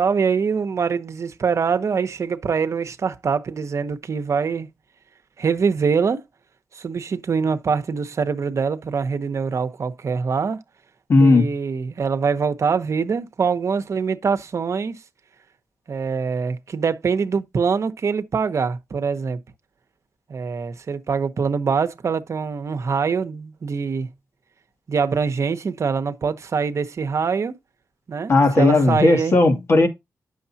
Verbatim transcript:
tal, e aí o marido desesperado, aí chega para ele uma startup dizendo que vai revivê-la, substituindo uma parte do cérebro dela por uma rede neural qualquer lá, Hum, e ela vai voltar à vida com algumas limitações, é, que depende do plano que ele pagar, por exemplo. É, se ele paga o plano básico, ela tem um, um raio de, de abrangência, então ela não pode sair desse raio, né? ah, Se tem ela a sair, versão pre,